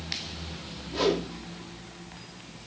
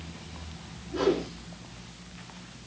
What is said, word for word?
(no speech)